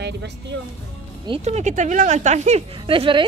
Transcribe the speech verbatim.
Kayak di Bastion. Itu kita bilang Antani referensi.